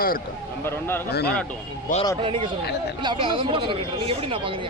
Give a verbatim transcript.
number ஒன்னா இருக்கும் பாராட்டுவோம் பாராட்டு நீங்க சொல்லுங்க இல்ல அப்படியே அத மட்டும் சொல்லுங்க நீங்க எப்படி நான் பாக்குறீங்க